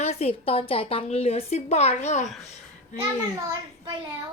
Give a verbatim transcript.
ห้าสิบตอนจ่ายตังค์เหลือสิบบาทค่ะก็มันลดไปแล้ว